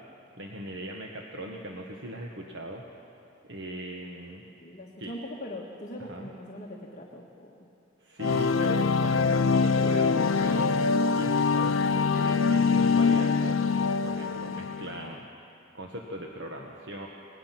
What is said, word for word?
la ingeniería mecatrónica, no sé si la has escuchado. Eh, la escuché un poco, pero tú sabes más o menos de qué trata. Sí, mezcla conceptos de programación